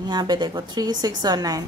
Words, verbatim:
यहाँ पे देखो थ्री सिक्स और नाइन,